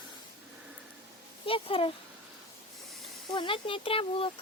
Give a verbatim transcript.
Як хорошо. О, навіть не треба було